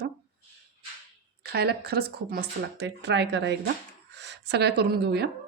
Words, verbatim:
शकता. खायला खरंच खूप मस्त लागते. ट्राय करा एकदा. सगळ्या करून घेऊया.